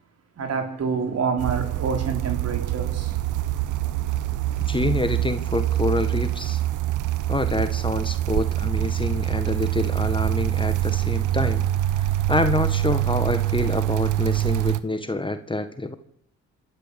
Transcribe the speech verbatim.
adapt to warmer ocean temperatures. Gene editing for coral reefs. Oh, that sounds both amazing and a little alarming at the same time. I'm not sure how I feel about messing with nature at that level.